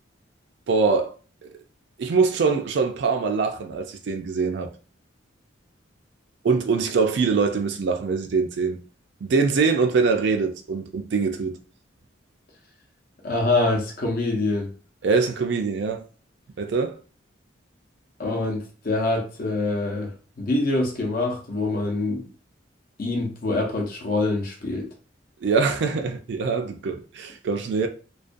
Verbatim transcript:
Boah, ich muss schon, schon ein paar Mal lachen, als ich den gesehen habe. Und, und ich glaube, viele Leute müssen lachen, wenn sie den sehen. Den sehen und wenn er redet und, und Dinge tut. Aha, ist Comedian. Er ist ein Comedian, ja. Weiter? Und der hat äh, Videos gemacht, wo man ihn, wo er praktisch Rollen spielt. Ja, ja, du komm, komm schnell.